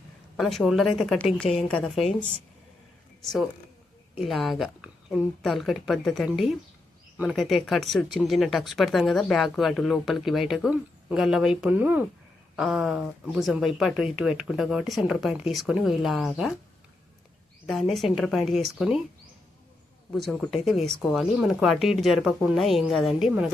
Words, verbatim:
మన షోల్డర్ అయితే కటింగ్ చేయం కదా ఫ్రెండ్స్. సో ఇలాగా ఎంత అలకటి పద్ధతి అండి. మనకైతే కట్స్ చిన్న చిన్న టక్స్ పెడతాం కదా బ్యాక్ అటు లోపలికి బయటకు, గల్ల వైపును భుజం వైపు అటు ఇటు పెట్టుకుంటాం కాబట్టి సెంటర్ పాయింట్ తీసుకొని ఇలాగా దాన్నే సెంటర్ పాయింట్ చేసుకొని భుజం కుట్టు అయితే వేసుకోవాలి. మనకు అటు ఇటు జరపకుండా ఏం కాదండి, మనకు